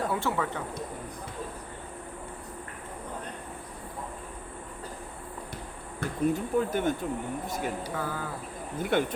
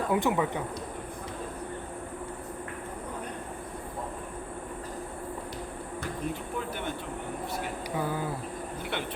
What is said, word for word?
엄청 밝다. 공중볼 때만 좀 무시겠네. 아. 우리가